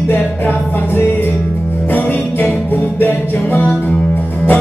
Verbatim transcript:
der pra fazer, ame quem puder te amar.